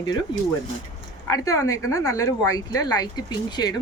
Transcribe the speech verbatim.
ഒരു യു വരുന്നുണ്ട്. അടുത്ത വന്നേക്കുന്നത് നല്ലൊരു വൈറ്റിൽ ലൈറ്റ് പിങ്ക് ഷെയ്ഡും